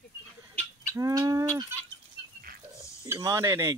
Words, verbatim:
Hmm. Gimana ini?